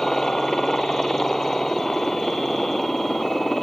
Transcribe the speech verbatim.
(no speech)